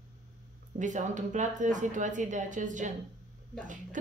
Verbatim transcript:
Vi s-au întâmplat da. situații de acest gen? Da. da.